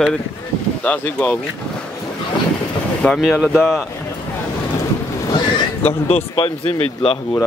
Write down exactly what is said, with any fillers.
Tá igual, viu? Da minha ela dá, dá uns dois palmos e meio de largura.